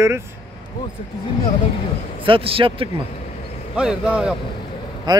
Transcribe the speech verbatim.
on sekiz yirmiye kadar gidiyor. Satış yaptık mı? Hayır, daha yapmadık. Hayır.